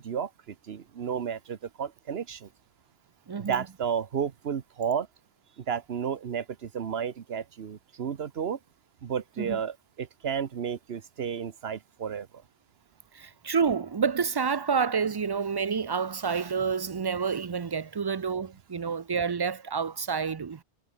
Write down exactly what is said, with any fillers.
mediocrity, no matter the con- connection. That's Mm-hmm. the hopeful thought that no nepotism might get you through the door, but Mm-hmm. uh, it can't make you stay inside forever. True, but the sad part is, you know, many outsiders never even get to the door. You know, they are left outside